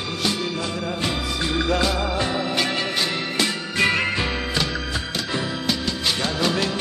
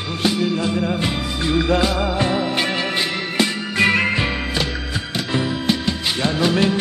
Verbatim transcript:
de la gran ciudad. Ya no me